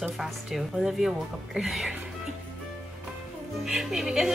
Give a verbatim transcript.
so fast too. Olivia woke up earlier than me. Maybe because